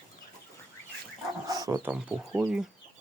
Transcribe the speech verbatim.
Що там пухові?